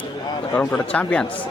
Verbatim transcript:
டொரண்டோட champions